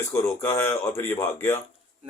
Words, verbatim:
इसको रोका है और फिर ये भाग गया।